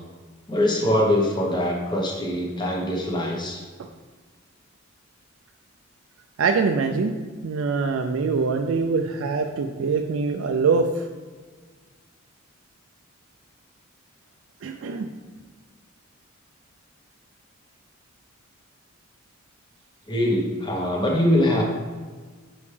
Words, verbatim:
rewarding for that trusty, timeless lines. I can imagine. Nah, me one day you will have to bake me a loaf. Really, uh, but you will have